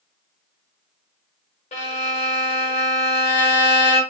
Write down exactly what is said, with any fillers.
(no speech)